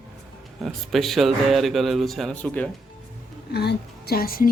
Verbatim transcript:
special તૈયારી કરેલું છે અને શું કહેવાય આ ચાસણી